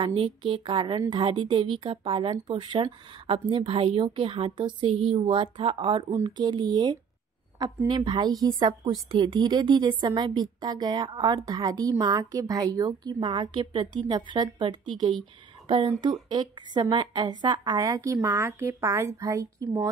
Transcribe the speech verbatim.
आने के कारण धारी देवी का पालन पोषण अपने भाइयों के हाथों से ही हुआ था और उनके लिए अपने भाई ही सब कुछ थे। धीरे धीरे समय बीतता गया और धारी माँ के भाइयों की माँ के प्रति नफरत बढ़ती गई, परंतु एक समय ऐसा आया कि माँ के पांच भाई की मौत